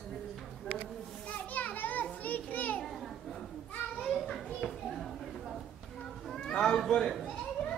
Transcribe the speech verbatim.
हाँ ऊपर है।